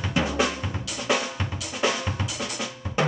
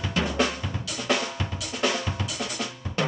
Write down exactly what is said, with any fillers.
(no speech)